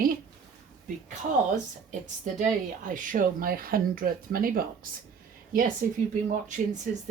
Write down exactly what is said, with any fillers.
because it's the day I show my hundredth money box. Yes, if you've been watching since the